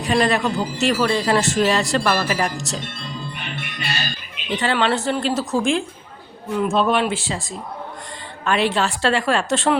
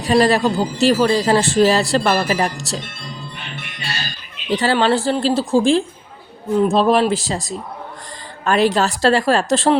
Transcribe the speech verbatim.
এখানে দেখো ভক্তি ভরে এখানে শুয়ে আছে, বাবাকে ডাকছে। এখানে মানুষজন কিন্তু খুবই ভগবান বিশ্বাসী। আর এই গাছটা দেখো এত সুন্দর।